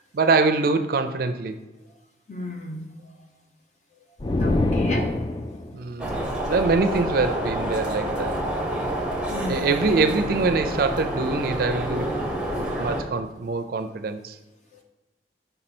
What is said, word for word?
but I will do it confidently. Hmm. Okay. Mm. There are many things were been there like that. E- Hmm. Every everything when I started doing it, I will do it with much con- more confidence.